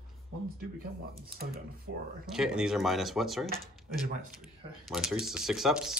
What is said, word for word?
Ones do become ones. So down to four. Okay, and these are minus what, sorry? These are minus three. Okay. Minus three, so six ups.